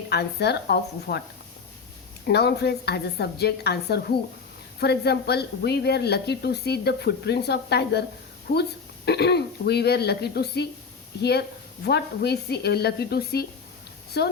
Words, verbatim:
answer of what. Noun phrase as a subject, answer who. For example, we were lucky to see the footprints of tiger. Whose? We were lucky to see. Here, what we see uh, lucky to see.